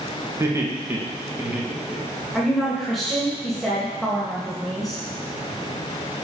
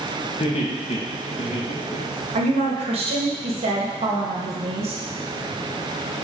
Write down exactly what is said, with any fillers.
Are you not a Christian? He said, falling on his knees.